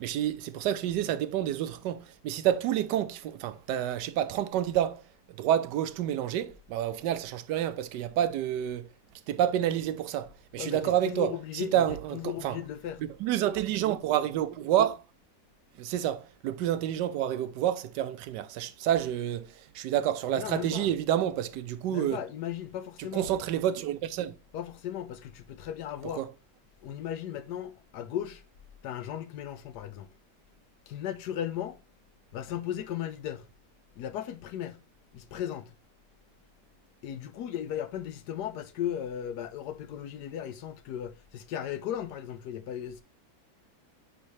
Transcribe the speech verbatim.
Mais c'est pour ça que je te disais, ça dépend des autres camps. Mais si tu as tous les camps qui font, enfin, tu as, je sais pas, trente candidats, droite, gauche, tout mélangé, bah, au final, ça change plus rien parce qu'il n'y a pas de... Tu n'es pas pénalisé pour ça. Mais je suis d'accord avec toi. Si tu as un, un camp, enfin, le plus intelligent pour arriver au pouvoir, c'est ça. Le plus intelligent pour arriver au pouvoir, c'est de faire une primaire. Ça, ça je, je suis d'accord. Sur la non, stratégie, évidemment, parce que du coup, euh, pas, imagine, pas forcément. Tu concentres les votes sur une personne. Pas forcément, parce que tu peux très bien avoir... Pourquoi ? On imagine maintenant, à gauche, tu as un Jean-Luc Mélenchon, par exemple, qui naturellement va s'imposer comme un leader. Il n'a pas fait de primaire. Il se présente. Et du coup, il va y avoir plein de désistements parce que euh, bah, Europe Écologie Les Verts, ils sentent que c'est ce qui est arrivé avec Hollande, par exemple. Tu vois, il y a pas eu...